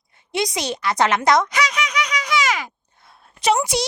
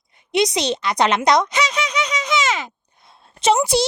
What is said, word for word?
於是阿就諗到，哈哈哈哈哈，種子